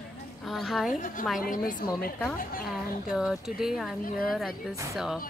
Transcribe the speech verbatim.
Uh, hi, my name is Momita, and uh, today I am here at this uh,